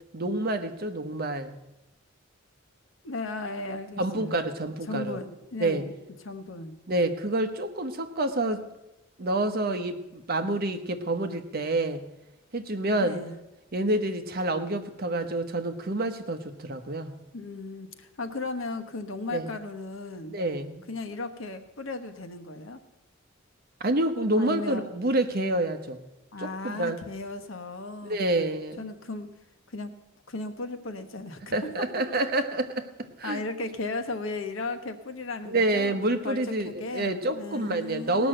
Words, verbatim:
녹말 있죠? 녹말. 네, 아, 예, 알겠습니다. 전분가루, 전분가루. 전분. 네, 네, 전분. 네, 그걸 조금 섞어서 넣어서 이 마무리 이렇게 버무릴 때 해주면 네. 얘네들이 잘 엉겨 붙어가지고 저는 그 맛이 더 좋더라고요. 음, 아 그러면 그 녹말가루는 네. 네. 그냥 이렇게 뿌려도 되는 거예요? 아니요, 녹말가루 아니면... 물에 개어야죠. 조금만. 아, 개어서. 네. 저는 그 그냥 그냥 뿌릴 뻔했잖아요. 아 이렇게 개어서 위에 이렇게 뿌리라는 거죠? 네, 물 뿌리지. 네, 조금만요. 음. 너무